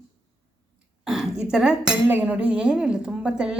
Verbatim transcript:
ಈ ಥರ ತೆಳ್ಳಗೆ ನೋಡಿ, ಏನಿಲ್ಲ ತುಂಬ ತೆಳ್ಳಗೆ